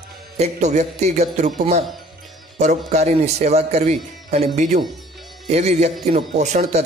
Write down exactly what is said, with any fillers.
એક તો વ્યક્તિગત રૂપમાં પરોપકારીની સેવા કરવી અને બીજું એવી વ્યક્તિનું પોષણ તથા